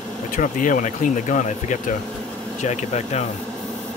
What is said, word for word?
I turn up the air when I clean the gun. I forget to jack it back down.